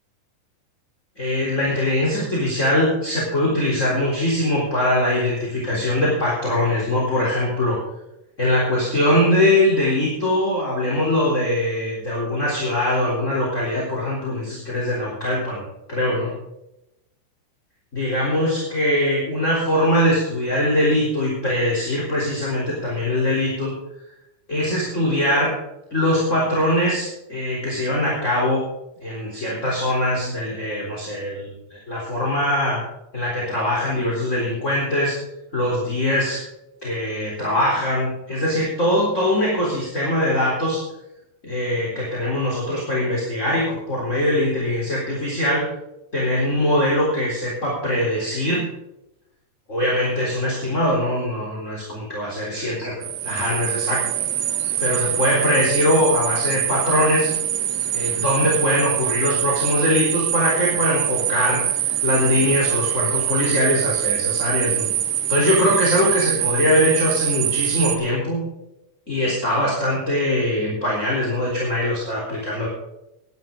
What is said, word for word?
Eh, la inteligencia artificial se puede utilizar muchísimo para la identificación de patrones, ¿no? Por ejemplo, en la cuestión del delito, hablemoslo de, de alguna ciudad o alguna localidad, por ejemplo, me dices que eres de Naucalpan, creo, ¿no? Digamos que una forma de estudiar el delito y predecir precisamente también el delito es estudiar los patrones eh, que se llevan a cabo en ciertas zonas, del, de, no sé, el- la forma en la que trabajan diversos delincuentes, los días que trabajan, es decir, todo, todo un ecosistema de datos eh, que tenemos nosotros para investigar y por medio de la inteligencia artificial tener un modelo que sepa predecir. Obviamente es un estimado, no, no, no es como que va a ser cierto, ajá, no es exacto, pero se puede predecir o a base de patrones eh, dónde pueden ocurrir los próximos delitos. ¿Para qué? Para enfocar las líneas o los cuerpos policiales hacia esas áreas, ¿no? Entonces yo creo que es algo que se podría haber hecho hace muchísimo tiempo y está bastante en pañales, ¿no? De hecho nadie lo está aplicando.